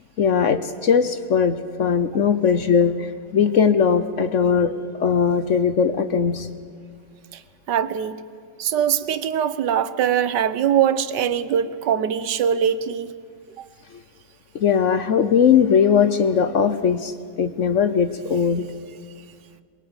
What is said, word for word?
Yeah, it's just for fun, no pressure. We can laugh at our uh, terrible attempts. Agreed. So, speaking of laughter, have you watched any good comedy show lately? Yeah, I have been rewatching The Office. It never gets old.